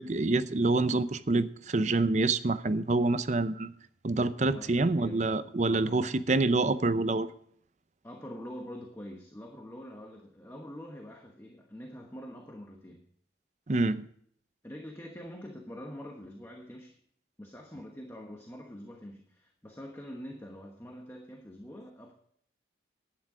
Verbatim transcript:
يس اللي هو نظام push pull leg في الgym يسمح إن هو مثلًا اتدرب تلات أيام والّا والّا اللي هو في التاني اللي هو upper وlower؟ upper وlower برضه كويس الupper والlower هاقول لك الupper والlower هيبقى أحلى في إيه، إن أنت هتتمرن upper مرتين. إمم. الرجل كده، كده ممكن تتمرنها مرة في الأسبوع عادي تمشي، بس أحسن مرتين طبعًا، بس مرة في الأسبوع تمشي. بس أنا باتكلم إن أنت لو هتتمرن تلات أيام في الأسبوع upper.